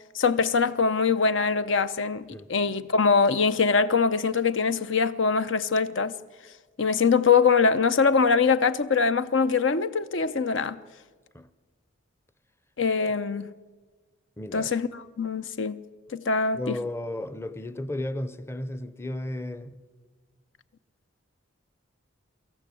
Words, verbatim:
son personas como muy buenas en lo que hacen y, y como, y en general como que siento que tienen sus vidas como más resueltas. Y me siento un poco como la, no solo como la amiga Cacho, pero además como que realmente no estoy haciendo nada. Em, Mira, entonces, no, no, sí, está difícil. lo, lo que yo te podría aconsejar en ese sentido es